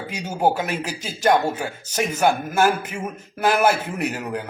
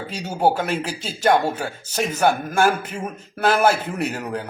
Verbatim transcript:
ပြည်သူပေါ်ကလိန်ကကြစ်ကြဖို့အတွက်စိတ်စားနမ်းဖြူနမ်းလိုက်ဖြူနေတယ်လို့ပဲ